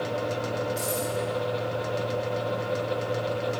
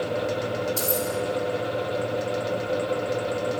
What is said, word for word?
(no speech)